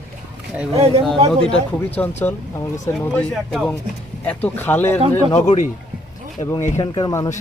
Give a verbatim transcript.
এবং নদীটা খুবই চঞ্চল আমার কাছে নদী এবং এত খালের নগরী এবং এখানকার মানুষ